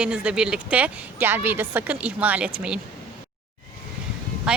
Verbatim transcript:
Denizle birlikte gelmeyi de sakın ihmal etmeyin.